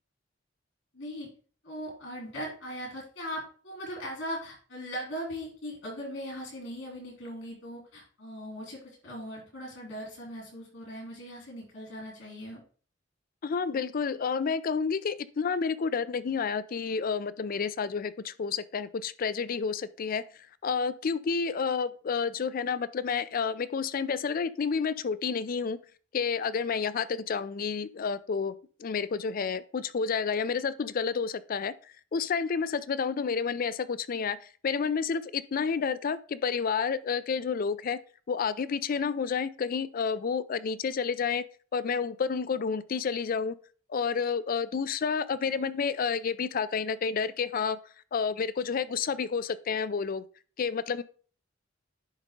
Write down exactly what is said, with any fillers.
नहीं, तो अ, डर आया था। क्या आपको मतलब ऐसा लगा भी कि अगर मैं यहाँ से नहीं अभी निकलूँगी तो अ, मुझे कुछ अ, थोड़ा-सा डर-सा महसूस हो रहा है, मुझे यहाँ से निकल जाना चाहिए अब? हाँ, बिल्कुल अ, मैं कहूँगी कि इतना मेरे को डर नहीं आया कि अ, मतलब मेरे साथ जो है कुछ हो सकता है, कुछ ट्रेजेडी हो सकती है। अ, क्योंकि अ अ, जो है ना मतलब मैं अ, मेरे को उस टाइम पे ऐसा लगा इतनी भी मैं छोटी नहीं हूँ कि अगर मैं यहाँ तक जाऊँगी अ, तो मेरे को जो है कुछ हो जाएगा या मेरे साथ कुछ गलत हो सकता है। उस टाइम पे मैं सच बताऊँ तो मेरे मन में ऐसा कुछ नहीं आया। मेरे मन में सिर्फ़ इतना ही डर था कि परिवार अ, के जो लोग हैं वो आगे-पीछे ना हो जाएँ, कहीं अ, वो अ, नीचे चले जाएँ और मैं ऊपर उनको ढूँढती चली जाऊँ। और अ, दूसरा अ, मेरे मन में अ, ये भी था कहीं न कहीं डर कि हाँ, अ, मेरे को जो है गुस्सा भी हो सकते हैं वो लोग कि मतलब